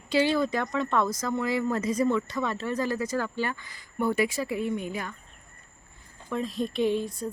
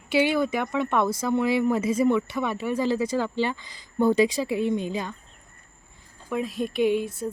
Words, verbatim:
केळी होत्या, पण पावसामुळे मध्ये जे मोठं वादळ झालं त्याच्यात आपल्या बहुतेकशा केळी मेल्या. पण हे केळीचं